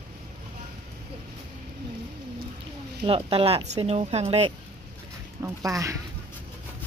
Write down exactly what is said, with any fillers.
เลาะตลาดเซโนครั้งแรกน้องปลา